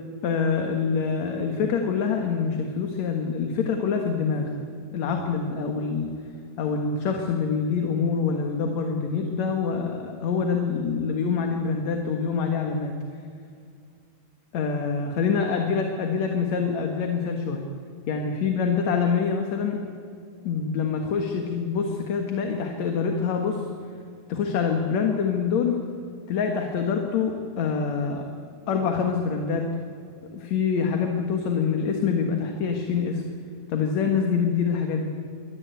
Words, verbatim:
فالفكرة كلها إن مش الفلوس هي الفكرة كلها في الدماغ، العقل أو ال أو الشخص اللي بيدير أموره ولا بيدبر دنيته، ده هو هو ده اللي بيقوم عليه براندات وبيقوم عليه علامات. آه خلينا أدي لك أدي لك مثال أدي لك مثال شوية. يعني في براندات عالمية مثلا لما تخش تبص كده تلاقي تحت إدارتها، بص تخش على البراند من دول تلاقي تحت إدارته آه أربع خمس براندات، في حاجات بتوصل إن الاسم بيبقى تحتيه عشرين اسم. طب إزاي الناس دي بتدير الحاجات دي؟